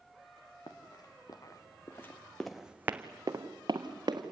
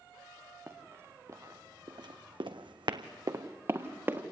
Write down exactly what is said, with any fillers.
(no speech)